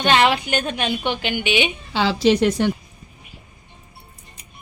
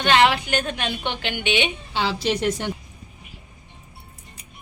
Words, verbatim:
రావట్లేదని అనుకోకండి, ఆఫ్ చేసేసాను.